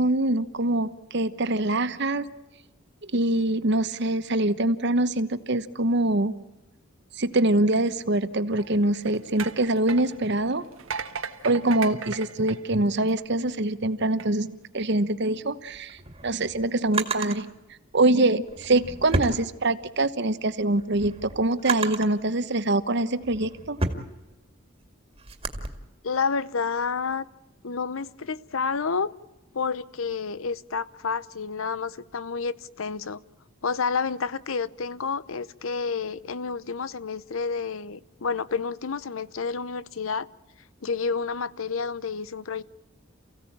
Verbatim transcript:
Mm, como que te relajas y no sé, salir temprano siento que es como si tener un día de suerte, porque no sé, siento que es algo inesperado, porque como dices tú de que no sabías que ibas a salir temprano, entonces el gerente te dijo, no sé, siento que está muy padre. Oye, sé que cuando haces prácticas tienes que hacer un proyecto. ¿Cómo te ha ido? ¿No te has estresado con ese proyecto? La verdad, no me he estresado porque está fácil, nada más que está muy extenso. O sea, la ventaja que yo tengo es que en mi último semestre de, bueno, penúltimo semestre de la universidad, yo llevo una materia donde hice un proyecto